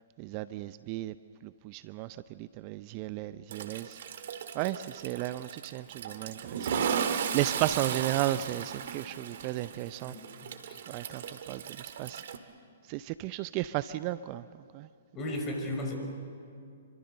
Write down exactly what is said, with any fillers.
les A D S B, le positionnement satellite avec les I L R, les I L S. Ouais, c'est l'aéronautique, c'est un truc vraiment intéressant. L'espace en général, c'est quelque chose de très intéressant. Ouais, quand on parle de l'espace, c'est quelque chose qui est fascinant, quoi. Donc, ouais. Oui, effectivement.